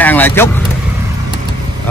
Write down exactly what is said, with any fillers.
Ăn lại chút.